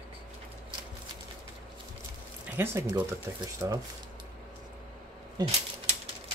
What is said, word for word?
I guess I can go with the thicker stuff. Yeah.